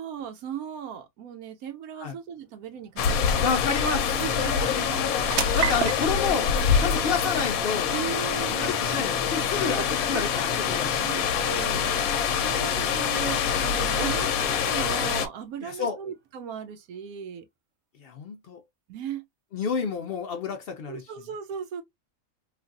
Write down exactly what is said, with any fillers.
そう、そう、もうね、天ぷらははい。外で食べるにかわかります。だってあれ、衣をちゃんと冷やさないと、うーん。カリッとしないの。すすぐあと疲れたそうそう、お肉っても油でそう。処理とかもあるし。いや、ほんと。ね。匂いももう油臭くなるし。そうそうそうそうそう。